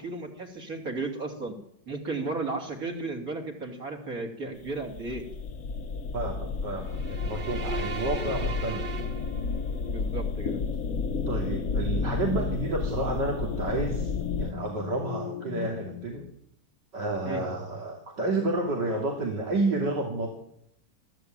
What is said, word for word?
كيلو ما تحسش ان انت جريت اصلا. ممكن بره ال عشرة كيلو دي بالنسبه لك انت مش عارف هي كبيره قد ايه. فاهم فاهم برضه الواقع مختلف. بالظبط كده. طيب الحاجات بقى الجديده بصراحه اللي انا كنت عايز يعني اجربها او كده يعني ابتدي مم. آه كنت عايز اجرب الرياضات اللي اي رياضه ببطن